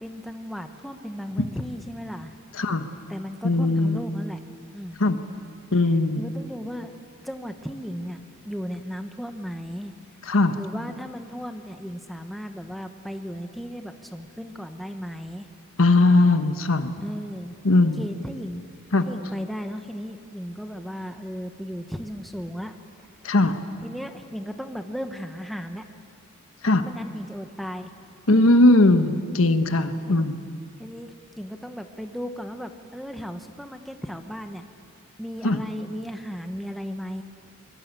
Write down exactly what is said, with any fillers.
เป็นจังหวัดท่วมเป็นบางพื้นที่ใช่ไหมล่ะค่ะแต่มันก็ท่วมทั้งโลกนั่นแหละค่ะเราต้องดูว่าจังหวัดที่หญิงเนี่ยอยู่เนี่ยน้ำท่วมไหมค่ะหรือว่าถ้ามันท่วมเนี่ยหญิงสามารถแบบว่าไปอยู่ในที่ที่แบบสูงขึ้นก่อนได้ไหมอ่าค่ะเออโอเคถ้าหญิงถ้าหญิงไปได้เนาะทีนี้หญิงก็แบบว่าเออไปอยู่ที่สูงๆละค่ะทีเนี้ยหญิงก็ต้องแบบเริ่มหาอาหารแล้วค่ะไม่งั้นหญิงจะอดตายอืมจริงค่ะอืมทีนี้หญิงก็ต้องแบบไปดูก่อนว่าแบบเออแถวซุปเปอร์มาร์เก็ตแถวบ้านเนี่ยมีอะไรมีอาหารมีอะไรไหม